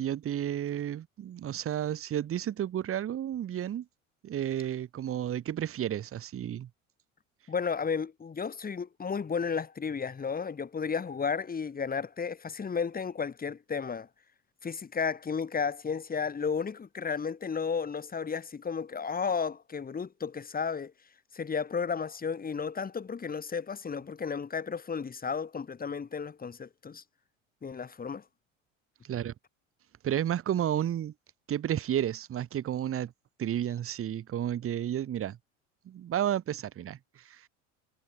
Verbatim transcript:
Yo te, o sea, si a ti se te ocurre algo, bien, eh, como de qué prefieres, así. Bueno, a mí, yo soy muy bueno en las trivias, ¿no? Yo podría jugar y ganarte fácilmente en cualquier tema. Física, química, ciencia. Lo único que realmente no, no sabría así como que, oh, qué bruto que sabe, sería programación. Y no tanto porque no sepa, sino porque nunca he profundizado completamente en los conceptos ni en las formas. Claro. Pero es más como un qué prefieres, más que como una trivia en sí, como que yo, mira, vamos a empezar, mira.